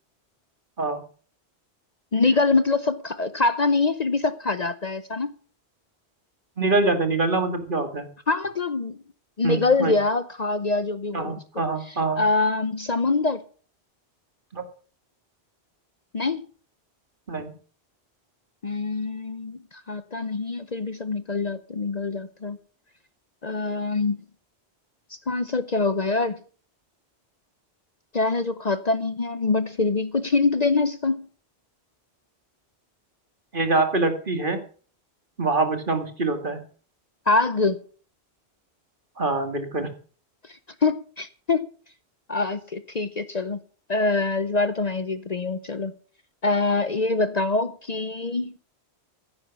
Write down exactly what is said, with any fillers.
हाँ। निगल मतलब सब खा, खाता नहीं है फिर भी सब खा जाता है, ऐसा ना? निगल जाता है, निगलना मतलब क्या होता है? हाँ मतलब हम्म निगल वही। गया, खा गया, जो भी हाँ बोलो उसको। हाँ हाँ। अः समुंदर। हाँ, नहीं। नहीं। हम्म, खाता नहीं है फिर भी सब निकल जाता निकल जाता है। अम्म, इसका आंसर क्या होगा यार? क्या है जो खाता नहीं है बट फिर भी, कुछ हिंट देना इसका। ये जहाँ पे लगती है वहां बचना मुश्किल होता है। आग। हाँ बिल्कुल। आग, ठीक है चलो। अ, इस बार तो मैं ही जीत रही हूँ, चलो। अ, ये बताओ कि